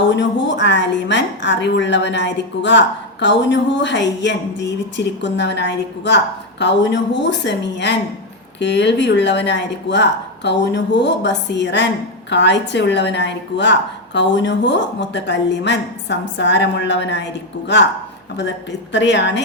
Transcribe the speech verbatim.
കൗനുഹു ആലിമൻ അറിവുള്ളവനായിരിക്കുക, കൗനുഹു ഹയ്യൻ ജീവിച്ചിരിക്കുന്നവനായിരിക്കുക, കൗനുഹു സമീഅൻ കേൾവിയുള്ളവനായിരിക്കുക, കൗനുഹു ബസീറൻ കാഴ്ചയുള്ളവനായിരിക്കുക, കൗനുഹു മുതകല്ലിമൻ സംസാരമുള്ളവനായിരിക്കുക. അപ്പോൾ ഇത്രയാണ്